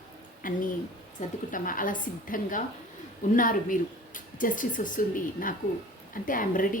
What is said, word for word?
అన్నీ సర్దుకుంటామా, అలా సిద్ధంగా ఉన్నారు మీరు. జస్టిస్ వస్తుంది నాకు అంటే ఐఎమ్ రెడీ.